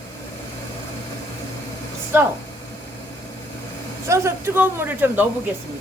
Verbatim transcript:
써. 써서 뜨거운 물을 좀 넣어보겠습니다.